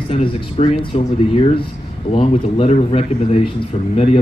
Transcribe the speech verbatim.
On his experience over the years, along with a letter of recommendations from many other